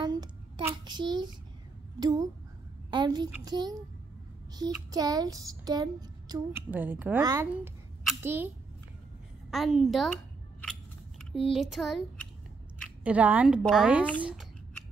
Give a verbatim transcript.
and taxis do everything he tells them to. Very good. And they and the little errand boys and